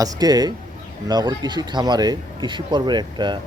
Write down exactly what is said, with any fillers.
আজকে নগর কৃষি খামারে কৃষি পর্বের একটা